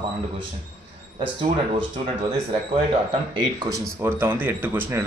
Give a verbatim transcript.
பன்னெண்டு question. A student ஒரு student வந்து is required to attempt eight questions. ஒருத்தன் வந்து எட்டு கொஸ்டின்